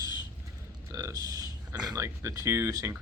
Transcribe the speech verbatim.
this, and then like the two synchronous